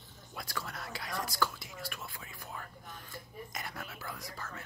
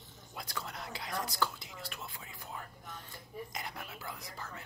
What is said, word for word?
What's going on, guys? It's Code Daniels twelve forty-four, and I'm at my brother's apartment.